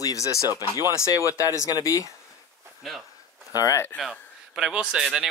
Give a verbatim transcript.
leaves this open. Do you want to say what that is going to be? No. All right. No. But I will say that